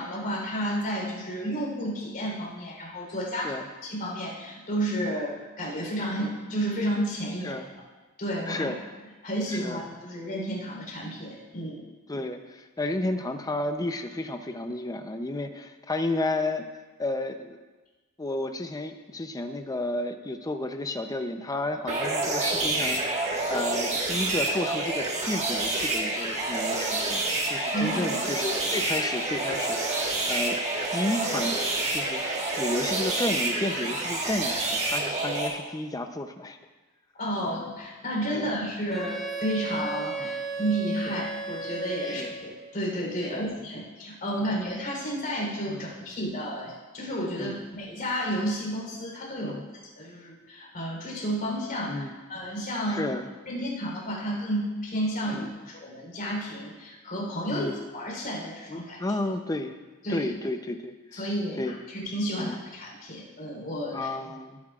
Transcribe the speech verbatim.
的话，它在就是用户体验方面，然后做家庭游是。戏方面，都是感觉非常很就是非常前沿的。是。对，我还是。很喜是。欢就是任天堂的产品，嗯。对，呃，任天堂它历史非常非常的远了，因为它应该，呃，我我之前之前那个有做过这个小调研，它好像是这个世界上，呃，第一个做出这个电子游戏的一个一个厂商，就是真正就是最开始最开始，呃，第一款就是有游戏这个概念，有电子游戏这个概念，它是它应该是第一家做出来的。哦，那真的对。是非常厉害，我觉得也是。是。对对对，而且，呃，我感觉它现在就整嗯。体的，就是我觉得嗯。每一家游戏公司它都有嗯。自己的就是呃追求方向，嗯。呃，像是。任天堂的话，它更偏向于就嗯。是我们家庭和朋友一起嗯。玩儿起来的这种感觉。嗯，对，对对对对对对，所以还对。是挺喜欢它的产品，嗯，我啊。